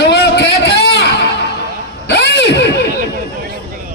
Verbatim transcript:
కేక